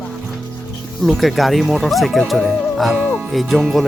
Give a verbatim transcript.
লোকে গাড়ি মোটরসাইকেল চড়ে আর এই জঙ্গলে